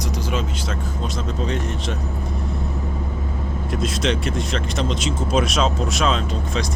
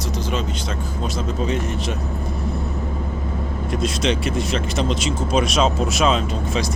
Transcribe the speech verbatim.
co tu zrobić, tak można by powiedzieć, że kiedyś w, te, kiedyś w jakimś tam odcinku poruszał, poruszałem tą kwestię